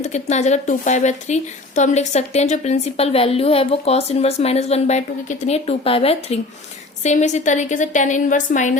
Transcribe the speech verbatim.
तो कितना आ जाएगा टू पाई बाय थ्री। तो हम लिख सकते हैं जो प्रिंसिपल वैल्यू है वो cos inverse minus one by two की कितनी है, to pi by three. Same इसी तरीके से टेन इनवर्स माइनस